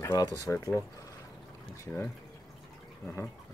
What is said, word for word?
Má to svetlo. Či ne? Aha.